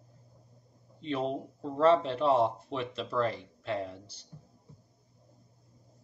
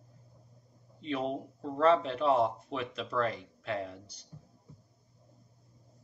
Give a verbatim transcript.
You'll rub it off with the brake pads.